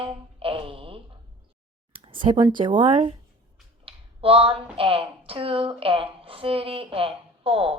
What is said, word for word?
A. 세 번째 월 one and two and three and four.